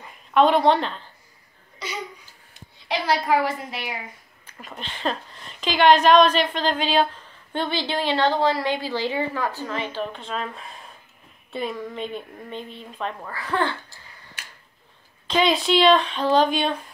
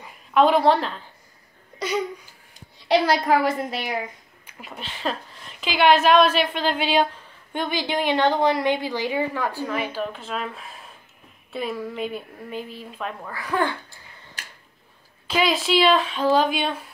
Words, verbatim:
I would have won that. If my car wasn't there. Okay. Okay, guys, that was it for the video. We'll be doing another one maybe later. Not tonight, mm-hmm. though, because I'm doing maybe, maybe even five more. Okay, see ya. I love you.